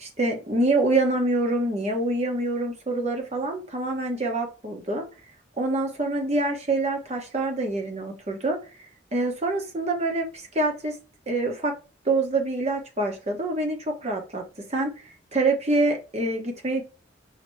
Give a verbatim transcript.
İşte niye uyanamıyorum, niye uyuyamıyorum soruları falan tamamen cevap buldu. Ondan sonra diğer şeyler, taşlar da yerine oturdu. Ee, sonrasında böyle psikiyatrist e, ufak dozda bir ilaç başladı. O beni çok rahatlattı. Sen terapiye e, gitmeyi